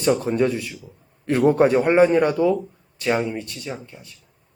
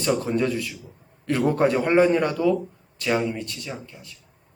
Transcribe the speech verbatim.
건져주시고 일곱 가지 환란이라도 재앙이 미치지 않게 하시고